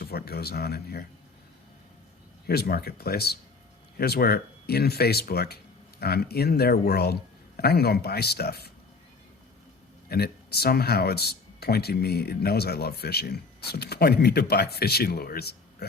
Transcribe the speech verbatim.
of what goes on in here. Here's Marketplace. Here's where in Facebook, I'm in their world and I can go and buy stuff. And it somehow it's pointing me, it knows I love fishing. So it's pointing me to buy fishing lures.